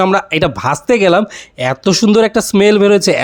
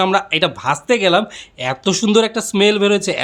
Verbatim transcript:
আমরা এটা ভাজতে গেলাম, এত সুন্দর একটা স্মেল বেরোচ্ছে,